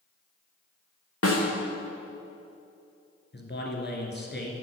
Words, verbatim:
His body lay in state